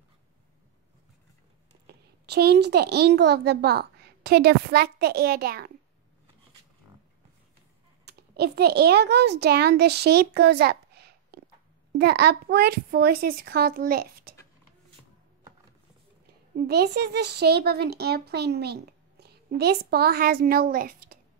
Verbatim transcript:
Change the angle of the ball to deflect the air down. If the air goes down, the shape goes up. The upward force is called lift. This is the shape of an airplane wing. This ball has no lift.